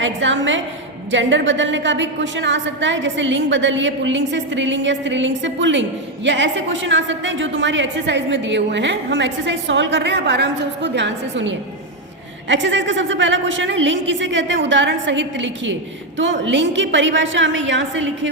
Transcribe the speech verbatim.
Exam में gender बदलने का भी क्वेश्चन आ सकता है, जैसे लिंग बदलिए पुल्लिंग से स्त्रीलिंग या स्त्रीलिंग से पुल्लिंग, या ऐसे क्वेश्चन आ सकते हैं जो तुम्हारी एक्सरसाइज में दिए हुए हैं। हम एक्सरसाइज सॉल्व कर रहे हैं, आप आराम से उसको ध्यान से सुनिए। एक्सरसाइज का सबसे पहला क्वेश्चन है लिंग किसे कहते हैं, उदाहरण सहित लिखिए। तो लिंग की परिभाषा हमें यहाँ से लिखे